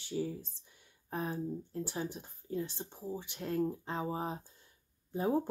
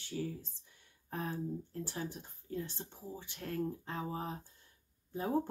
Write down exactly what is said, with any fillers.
issues um, in terms of, you know, supporting our lower